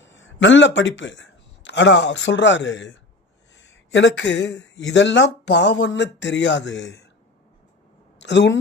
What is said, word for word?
நல்ல படிப்பு. ஆனால் சொல்கிறாரு, எனக்கு இதெல்லாம் பாவம்னு தெரியாது. அது உண்மை.